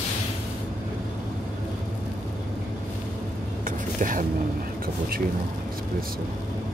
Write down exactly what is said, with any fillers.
كافيه تحت كابوتشينو اسبريسو